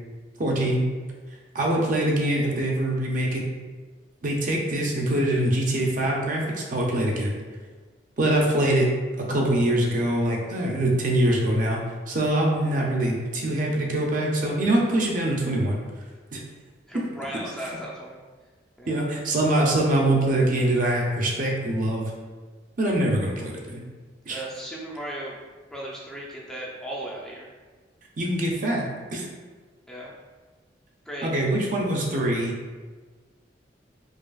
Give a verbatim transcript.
fourteen. I would play it again if they ever remake it. They take this and put it in G T A five graphics, I would play it again. But I've played it a couple years ago, like uh, ten years ago now. So I'm not really too happy to go back. So, you know what? Push it down to twenty-one. Right outside that one. You know, somehow, somehow we'll play a game that I respect and love. But I'm never going to play it again. Uh, Super Mario Brothers three, get that all the way out of here. You can get fat. Yeah. Great. Okay, which one was three?